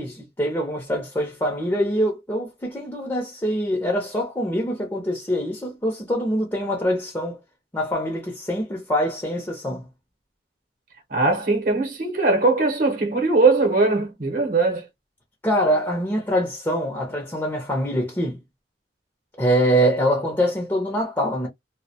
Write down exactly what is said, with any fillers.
teve algumas tradições de família e eu, eu fiquei em dúvida se era só comigo que acontecia isso ou se todo mundo tem uma tradição na família que sempre faz, sem exceção. Ah, sim, temos sim, cara. Qual que é a sua? Fiquei curioso agora, de verdade. Cara, a minha tradição, a tradição da minha família aqui, é, ela acontece em todo Natal, né?